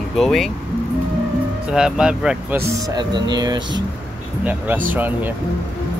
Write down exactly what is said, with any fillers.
I'm going to have my breakfast at the nearest restaurant here.